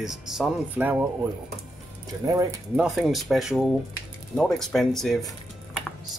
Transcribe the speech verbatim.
is sunflower oil. Generic, nothing special, not expensive.